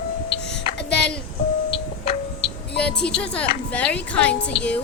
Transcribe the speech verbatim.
and then your teachers are very kind to you,